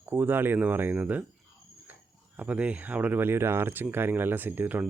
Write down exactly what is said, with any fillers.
കൂതാളി എന്ന് പറയുന്നത്. അപ്പോൾ ദേ അവിടെ ഒരു വലിയൊരു ആർച്ചും കാര്യങ്ങളെല്ലാം സെറ്റ് ചെയ്തിട്ടുണ്ട്.